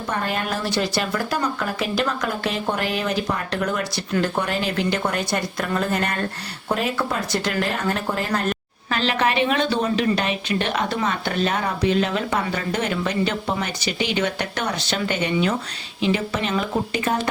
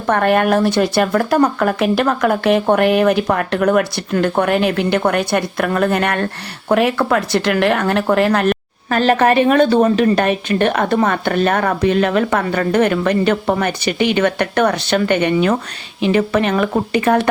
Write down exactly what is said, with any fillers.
പറയാനുള്ളതെന്ന് ചോദിച്ചാൽ ഇവിടുത്തെ മക്കളൊക്കെ എൻ്റെ മക്കളൊക്കെ കുറേ വരി പാട്ടുകൾ പഠിച്ചിട്ടുണ്ട്, കുറേ നബിൻ്റെ കുറേ ചരിത്രങ്ങൾ ഇങ്ങനെ കുറേയൊക്കെ പഠിച്ചിട്ടുണ്ട്. അങ്ങനെ കുറേ നല്ല നല്ല കാര്യങ്ങൾ ഇതുകൊണ്ട് ഉണ്ടായിട്ടുണ്ട്. അതുമാത്രമല്ല റബീഉൽ അവ്വൽ പന്ത്രണ്ട് വരുമ്പോൾ എൻ്റെ ഉപ്പ മരിച്ചിട്ട് ഇരുപത്തെട്ട് വർഷം തികഞ്ഞു. എൻ്റെ ഉപ്പ ഞങ്ങൾ കുട്ടിക്കാലത്ത്